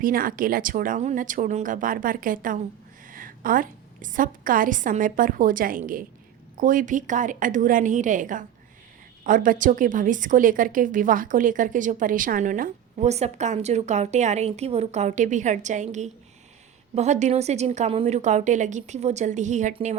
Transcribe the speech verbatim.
भी ना अकेला छोड़ा हूँ न छोड़ूंगा, बार बार कहता हूँ। और सब कार्य समय पर हो जाएंगे, कोई भी कार्य अधूरा नहीं रहेगा। और बच्चों के भविष्य को लेकर के, विवाह को लेकर के जो परेशान हो ना, वो सब काम जो रुकावटें आ रही थी वो रुकावटें भी हट जाएंगी। बहुत दिनों से जिन कामों में रुकावटें लगी थी वो जल्दी ही हटने